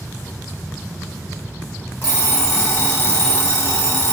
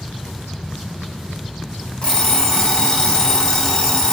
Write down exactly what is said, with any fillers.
(no speech)